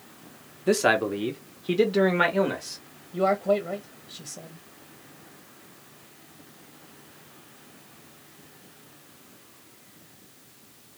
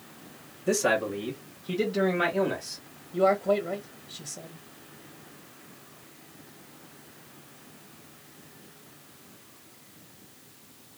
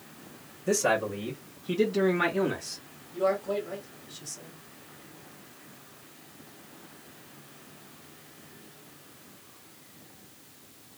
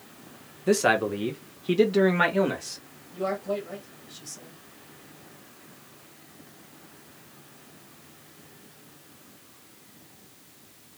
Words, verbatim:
This, I believe, he did during my illness. You are quite right, she said.